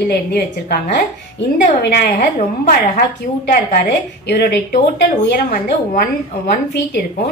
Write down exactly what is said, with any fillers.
எழுதி வச்சிருக்காங்க. இந்த விநாயகர் ரொம்ப அழகா கியூட்டா இருக்காரு. இவருடைய டோட்டல் உயரம் வந்து ஒன் ஒன் ஃபீட் இருக்கும்.